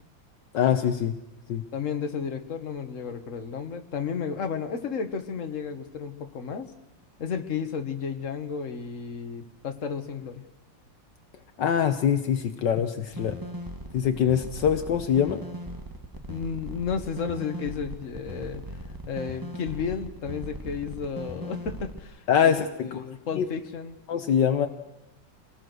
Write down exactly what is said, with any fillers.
Ah, sí, sí, sí. También de ese director, no me llego a recordar el nombre. También me... Ah, bueno, este director sí me llega a gustar un poco más. Es el que hizo D J Django y Bastardo sin Gloria. Ah, sí, sí, sí, claro, sí, sí, la- sí sé quién es. ¿Sabes cómo se llama? Mm, No sé, solo sé que hizo eh, eh, Kill Bill, también sé que hizo Ah, es este, ¿cómo, eh, Pulp Fiction. ¿cómo se llama?